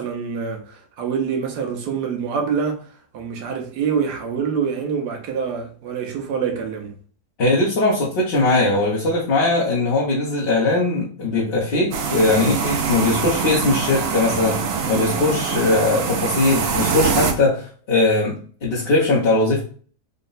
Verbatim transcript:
مثلا حول لي مثلا رسوم المقابلة او مش عارف ايه، ويحول له يعني، وبعد كده ولا يشوفه ولا يكلمه. هي دي بصراحة ما صدفتش معايا. هو اللي بيصادف معايا إن هو بينزل إعلان بيبقى فيك، يعني فيك، ما بيذكرش فيه اسم الشركة مثلا، ما بيذكرش آه، تفاصيل، ما بيذكرش حتى الديسكريبشن بتاع الوظيفة.